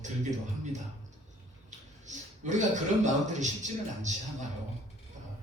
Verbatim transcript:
들기도 합니다. 우리가 그런 마음들이 쉽지는 않지 않아요.